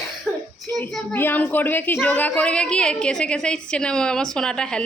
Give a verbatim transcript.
ব্যায়াম করবে কি যোগা করবে কি কেসে কেসেই আমার সোনাটা হেলে